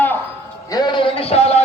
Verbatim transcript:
ఏడు నిమిషాల